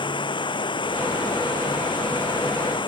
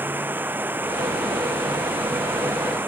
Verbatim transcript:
(no speech)